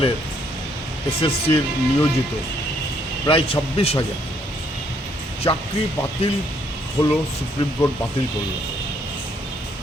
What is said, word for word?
এসএসসির নিয়োজিত প্রায় ছাব্বিশ হাজার চাকরি বাতিল হলো, সুপ্রিম কোর্ট বাতিল করল।